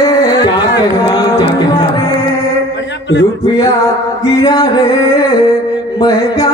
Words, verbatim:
क्या कहना क्या कहना रुपया गिरा रे महंगा